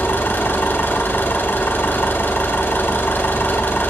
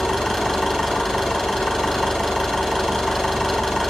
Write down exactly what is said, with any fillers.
(no speech)